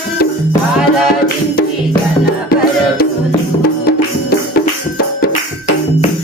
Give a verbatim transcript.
ఆరాధించి ఘనపరచును